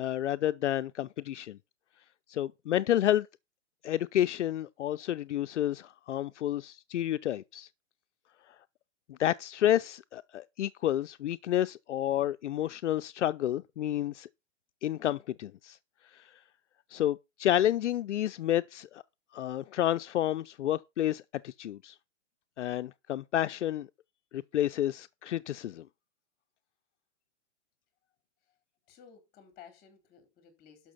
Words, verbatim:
uh, rather than competition. So, mental health education also reduces harmful stereotypes that stress uh, equals weakness or emotional struggle means incompetence. So, challenging these myths uh, transforms workplace attitudes, and compassion replaces criticism. True compassion c- replaces